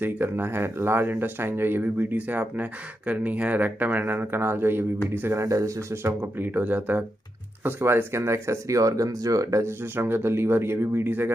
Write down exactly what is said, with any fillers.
से ही करना है। लार्ज इंटेस्टाइन जो है ये भी बीडी से आपने करनी है। रेक्टम एंड कनाल जो है ये भी बीडी से करना है। डाइजेस्टिव सिस्टम कंप्लीट हो जाता है। उसके बाद इसके अंदर एक्सेसरी ऑर्गन्स जो डाइजेस्टिव सिस्टम के, तो लीवर ये भी बीडी से